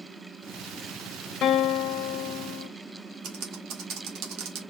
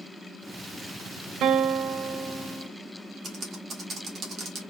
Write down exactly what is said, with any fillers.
(no speech)